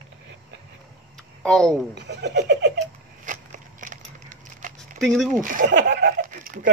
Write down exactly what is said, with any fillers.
Oh. Tinggi tuh.